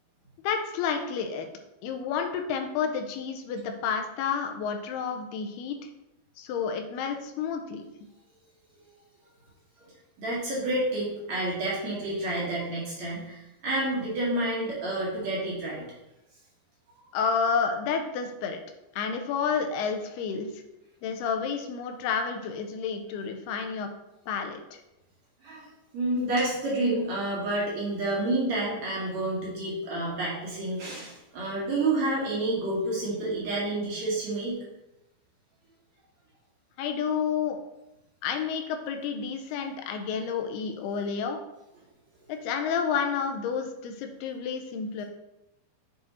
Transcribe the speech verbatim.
That's likely it. You want to temper the cheese with the pasta, water off the heat so it melts smoothly. That's a great tip. I'll definitely try that next time. I'm determined uh, to get it right. Uh, that's the spirit. And if all else fails, there's always more travel to Italy to refine your palate. Mm, that's the dream, uh, but in the meantime, I'm going to keep uh, practicing. Uh, do you have any go to simple Italian dishes you make? I do. I make a pretty decent aglio e olio. It's another one of those deceptively simple.